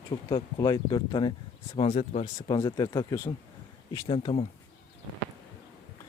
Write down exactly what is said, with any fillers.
Çok da kolay, dört tane spanzet var. Spanzetleri takıyorsun. İşlem tamam.